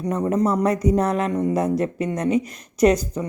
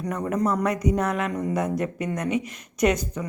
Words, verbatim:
అన్నా కూడా మా అమ్మాయి తినాలని ఉందని చెప్పిందని చేస్తున్నాను.